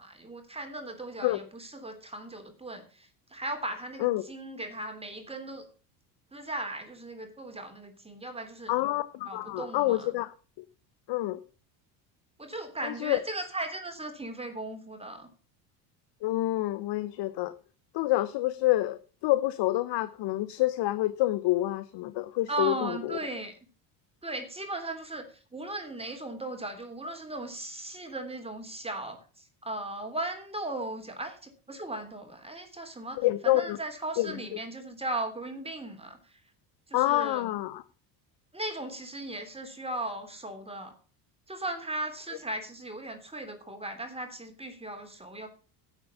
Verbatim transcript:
啊，因为太嫩的豆角也不适合长久的炖，还要把它那个筋给它每一根都撕下来，就是那个豆角那个筋，要不然就是咬不动。哦，我知道。嗯，我就感觉这个菜真的是挺费功夫的。嗯，我也觉得豆角是不是做不熟的话，可能吃起来会中毒啊什么的，会食物中毒。哦，对。对，基本上就是无论哪种豆角，就无论是那种细的那种小呃豌豆角，哎，这不是豌豆吧？哎，叫什么？反正在超市里面就是叫 green bean 嘛，就是那种其实也是需要熟的，就算它吃起来其实有点脆的口感，但是它其实必须要熟，要